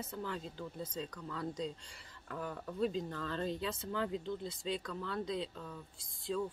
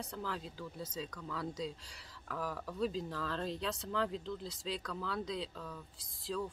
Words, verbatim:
Я сама веду для своей команды вебинары, я сама веду для своей команды все